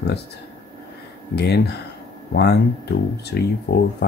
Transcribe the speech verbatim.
Let's again one, two, three, four, five.